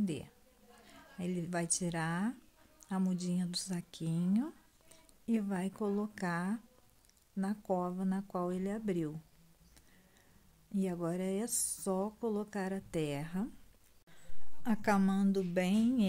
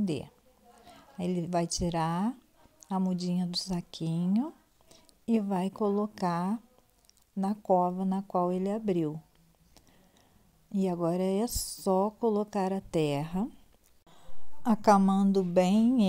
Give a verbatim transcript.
D. Ele vai tirar a mudinha do saquinho e vai colocar na cova na qual ele abriu. E agora é só colocar a terra, acamando bem